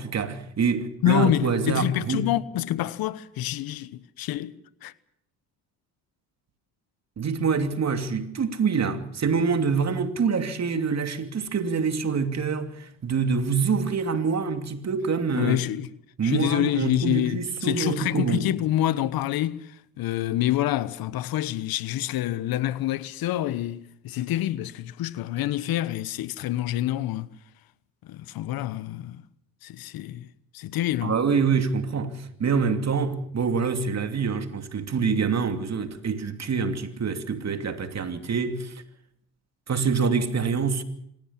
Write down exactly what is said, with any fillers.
tout cas. Et là, Non, mais tout c'est très hasard, vous, perturbant parce que parfois, j'ai, j'ai- j'ai- dites-moi, dites-moi, je suis tout oui là. C'est le moment de vraiment tout lâcher, de lâcher tout ce que vous avez sur le cœur, de, de vous ouvrir à moi un petit peu comme ouais, euh, je, je suis moi, désolé, mon j'ai, trou du cul j'ai- c'est toujours s'ouvre très pour compliqué vous. pour moi d'en parler. Euh, mais voilà, enfin, parfois j'ai j'ai juste la- l'anaconda qui sort et, et c'est terrible parce que du coup je peux rien y faire et c'est extrêmement gênant. Hein. Euh, Enfin voilà, euh, c'est c'est- c'est terrible. Ah Hein. bah oui, oui, je comprends. Mais en même temps, bon voilà, c'est la vie, hein. Je pense que tous les gamins ont besoin d'être éduqués un petit peu à ce que peut être la paternité. Enfin, c'est le genre d'expérience.